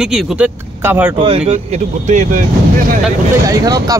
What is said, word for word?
কি গোটে কাভাৰটো এটো গোটে এটো গোটে গাড়ীখনত